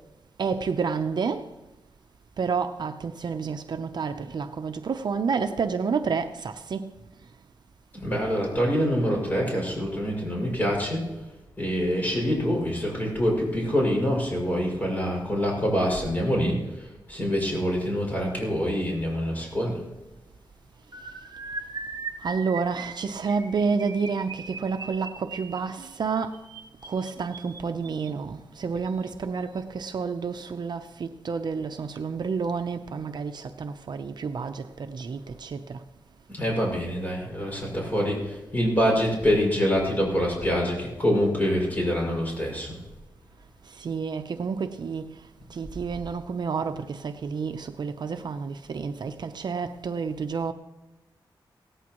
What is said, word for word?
è più grande, però attenzione, bisogna saper nuotare perché l'acqua va giù profonda, e la spiaggia numero tre, Sassi. Beh, allora togli il numero tre che assolutamente non mi piace e scegli tu, visto che il tuo è più piccolino, se vuoi quella con l'acqua bassa andiamo lì, se invece volete nuotare anche voi andiamo nella seconda. Allora, ci sarebbe da dire anche che quella con l'acqua più bassa costa anche un po' di meno. Se vogliamo risparmiare qualche soldo sull'affitto del, insomma, sull'ombrellone, poi magari ci saltano fuori più budget per gite, eccetera. Eh va bene, dai, allora salta fuori il budget per i gelati dopo la spiaggia, che comunque richiederanno lo stesso. Sì, è che comunque ti, ti, ti vendono come oro, perché sai che lì su quelle cose fanno la differenza. Il calcetto, i videogiochi.